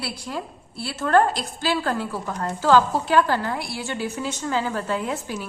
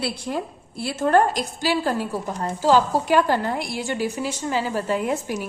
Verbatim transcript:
देखिए ये थोड़ा एक्सप्लेन करने को कहा है, तो आपको क्या करना है, ये जो डेफिनेशन मैंने बताई है स्पिनिंग